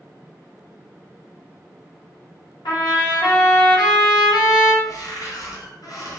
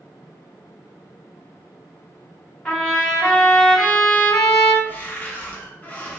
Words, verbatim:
(no speech)